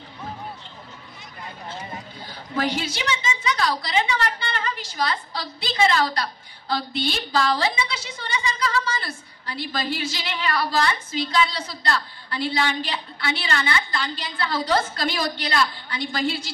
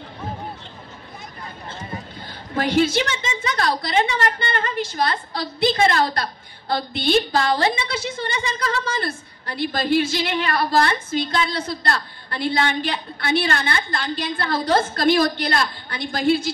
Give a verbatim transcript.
बहिर्जी बद्दलचा गावकऱ्यांना वाटणारा हा विश्वास अगदी खरा होता. अगदी बावन्न कशी सोन्यासारखा हा माणूस. आणि बहिर्जीने हे आव्हान स्वीकारलं सुद्धा. आणि लांडग्या आणि रानात लांडग्यांचा हौदोस कमी होत गेला. आणि बहिर्जी